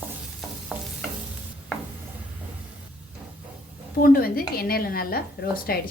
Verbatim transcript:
பூண்டு வந்து எண்ணெயில் நல்லா ரோஸ்ட் ஆகிடுச்சு.